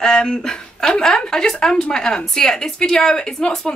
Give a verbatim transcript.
Um, um, um, I just ummed my um. So yeah, this video is not sponsored